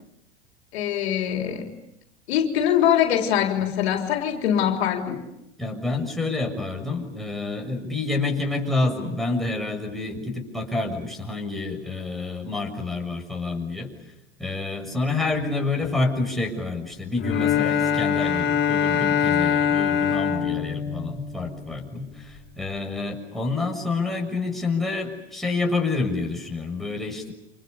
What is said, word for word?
Ee, ilk günün böyle geçerdi mesela. Sen ilk gün ne yapardın? Ya ben şöyle yapardım. Ee, bir yemek yemek lazım. Ben de herhalde bir gidip bakardım işte hangi e, markalar var falan diye. Ee, sonra her güne böyle farklı bir şey koyardım. İşte bir gün mesela İskender yerim, öbür gün pizza yerim, öbür gün hamburger yerim falan. Farklı farklı. Ee, ondan sonra gün içinde şey yapabilirim diye düşünüyorum. Böyle işte